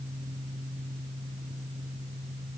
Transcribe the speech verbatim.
(no speech)